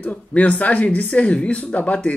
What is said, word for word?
Mensagem de serviço da bateria